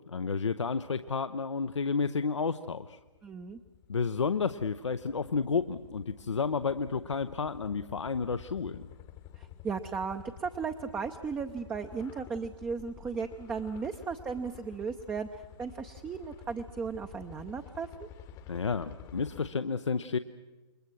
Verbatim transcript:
engagierte Ansprechpartner und regelmäßigen Austausch. Mhm. Besonders hilfreich sind offene Gruppen und die Zusammenarbeit mit lokalen Partnern wie Vereinen oder Schulen. Ja klar, gibt es da vielleicht so Beispiele, wie bei interreligiösen Projekten dann Missverständnisse gelöst werden, wenn verschiedene Traditionen aufeinandertreffen? Naja, Missverständnisse entstehen